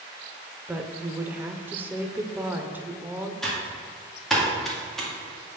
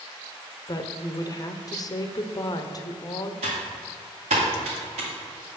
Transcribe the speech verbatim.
But you would have to say goodbye to all